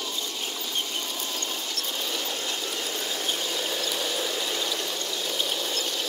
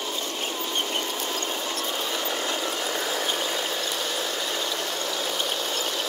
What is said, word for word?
(no speech)